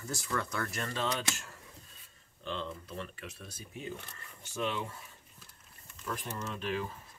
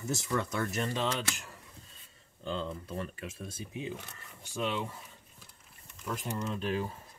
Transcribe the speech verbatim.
This is for a third gen Dodge, um, the one that goes to the C P U. So, first thing I'm going to do